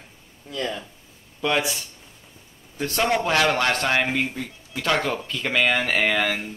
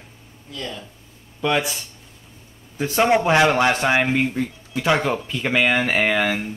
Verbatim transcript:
Yeah. But to sum up what happened last time, we, we, we talked about Pika Man and